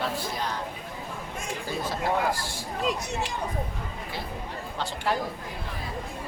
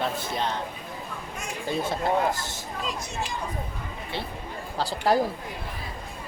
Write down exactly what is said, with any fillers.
Labs yan. Ito yung sa taas. Okay? Pasok tayo.